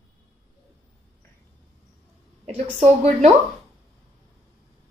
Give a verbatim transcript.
It looks so good, no?